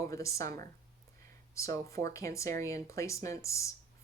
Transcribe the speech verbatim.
over the summer. So for Cancerian placements